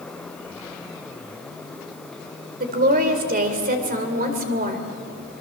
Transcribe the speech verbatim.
The glorious day sets on once more.